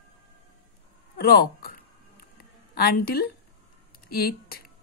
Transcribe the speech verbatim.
rock until it